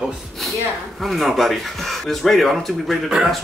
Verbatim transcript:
Yeah. I don't know, buddy. It's rated. I don't think we rated the last one.